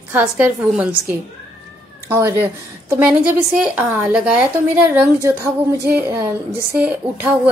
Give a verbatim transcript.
खासकर वुमेन्स के। और तो मैंने जब इसे आ, लगाया तो मेरा रंग जो था वो मुझे जिससे उठा हुआ